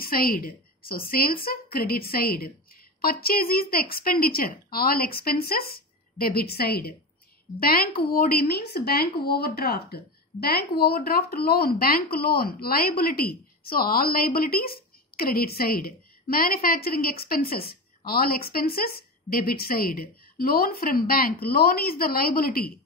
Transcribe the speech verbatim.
side. So sales credit side. Purchase is the expenditure. All expenses debit side. Bank O D means bank overdraft. Bank overdraft loan, bank loan, liability. So all liabilities credit side. Manufacturing expenses. All expenses debit side. Loan from bank. Loan is the liability.